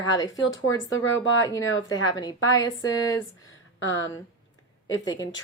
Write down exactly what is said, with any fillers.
how they feel towards the robot, you know, if they have any biases, um, if they can